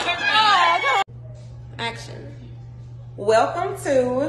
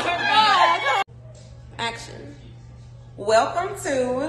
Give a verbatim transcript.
Action. Welcome to